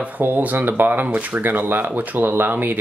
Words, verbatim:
holes on the bottom which we're gonna allow which will allow me to